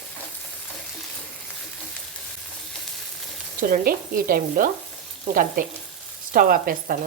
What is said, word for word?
చూడండి ఈ టైంలో ఇంకంతే స్టవ్ ఆపేస్తాను.